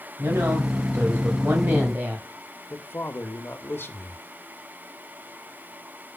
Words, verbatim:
No, no, there was but one man there. But Father, you're not listening.